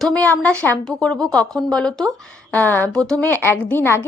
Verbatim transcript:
প্রথমে আমরা শ্যাম্পু করব কখন বলো তো, প্রথমে একদিন আগে